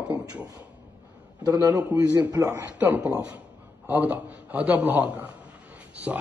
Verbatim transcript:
راكم تشوفوا درنا له كويزين بلا حتى البلاف هكذا، هذا بالهاكر صح.